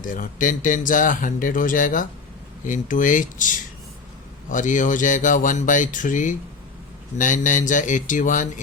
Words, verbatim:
दे रहा हूँ। Ten ten जा हंड्रेड हो जाएगा इंटू एच, और ये हो जाएगा one by three, nine nine जा एट्टी वन